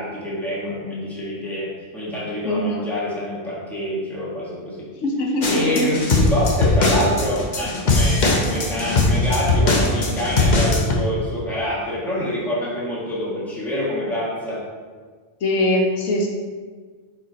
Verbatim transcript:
che vengono, come dicevi te, ogni tanto vengono a Mh-mh. mangiare, sai, nel parcheggio, cose così. E i cocktail tra l'altro, anche come come can come gatti, ogni cane ha il suo il suo carattere, però me li ricordo anche molto dolci, vero come tazza? Sì, sì, s